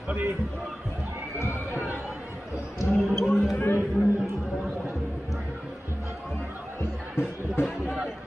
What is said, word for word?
Buddy.